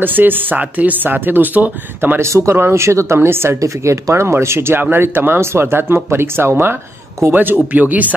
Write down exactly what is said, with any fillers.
સાથે સાથે દોસ્તો તમારે શું કરવાનું છે તો તમને સર્ટિફિકેટ પણ મળશે જે આવનારી તમામ સ્પર્ધાત્મક પરીક્ષાઓમાં ખૂબ જ ઉપયોગી